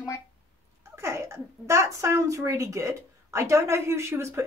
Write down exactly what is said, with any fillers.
Okay, that sounds really good. I don't know who she was put